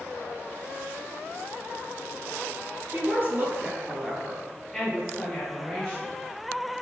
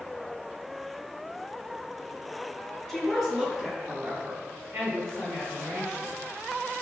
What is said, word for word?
He was looked at, however, and with some admiration.